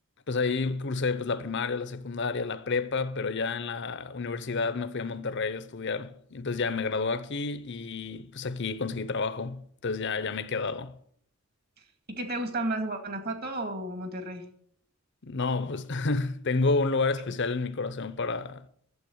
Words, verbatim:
Pues ahí cursé pues la primaria, la secundaria, la prepa, pero ya en la universidad me fui a Monterrey a estudiar. Entonces ya me gradué aquí y pues aquí conseguí trabajo. Entonces ya, ya me he quedado. ¿Y qué te gusta más, Guanajuato o Monterrey? No, pues tengo un lugar especial en mi corazón para,